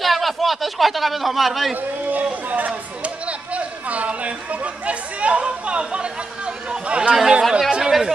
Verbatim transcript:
Tiago, vai foto, eles cortam a cabeça do Romário, vai. Ah, desceu, rapaz.